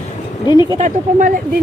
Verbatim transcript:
Dini kita tuh pemalik.